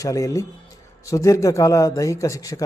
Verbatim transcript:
ಶಾಲೆಯಲ್ಲಿ ಸುದೀರ್ಘ ಕಾಲ ದೈಹಿಕ ಶಿಕ್ಷಕ